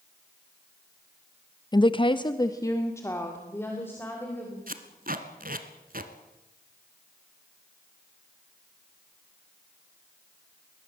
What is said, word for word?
In the case of the hearing child, the understanding of